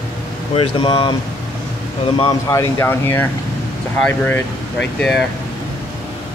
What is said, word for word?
Where's the mom? Oh, the mom's hiding down here. It's a hybrid right there.